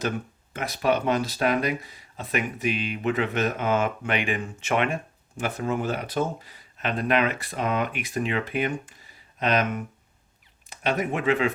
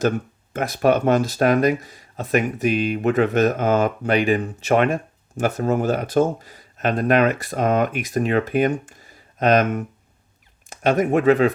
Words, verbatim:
the best part of my understanding. I think the Wood River are made in China, nothing wrong with that at all, and the Narrochs are Eastern European. Um, I think Wood River